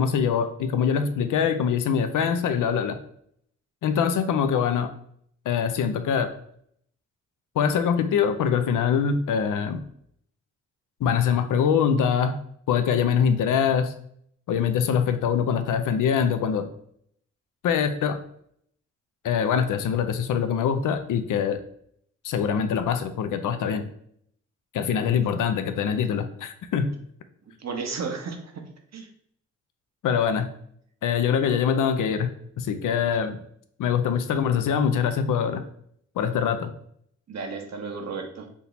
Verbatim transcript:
se llevó y cómo yo le expliqué y cómo yo hice mi defensa y bla, bla, bla. Entonces, como que bueno, eh, siento que puede ser conflictivo porque al final eh, van a hacer más preguntas, puede que haya menos interés. Obviamente eso lo afecta a uno cuando está defendiendo, cuando... Pero, eh, bueno, estoy haciendo la tesis sobre lo que me gusta y que seguramente lo pase porque todo está bien. Que al final es lo importante, que tenga el título. Por eso. Pero bueno, eh, yo creo que ya yo me tengo que ir. Así que me gustó mucho esta conversación. Muchas gracias por, por este rato. Dale, hasta luego, Roberto.